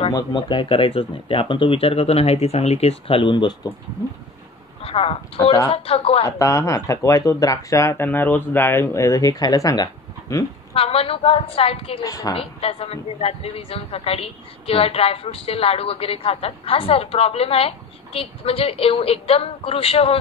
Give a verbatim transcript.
मग मग काय करायचंच नाही ते. आपण तो विचार करतो ना, हाय ती चांगली केस खालवून बसतो. आता आता हा थकवाय तो द्राक्षा त्यांना रोज डाळ हे खायला सांगा. मनुका स्टार्ट केले तुम्ही त्याचं, म्हणजे रात्री भिजवून सकाळी किंवा ड्रायफ्रुट्सचे लाडू वगैरे खातात. हा सर प्रॉब्लेम आहे की म्हणजे एकदम कृश होऊन